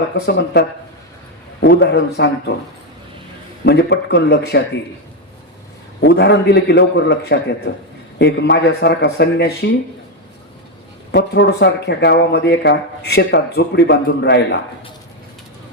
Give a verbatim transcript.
कसं म्हणतात, उदाहरण सांगतो म्हणजे पटकन लक्षात येईल. उदाहरण दिलं की लवकर लक्षात येतं. एक माझ्यासारखा संन्यासी पथरोड सारख्या गावामध्ये एका शेतात झोपडी बांधून राहिला.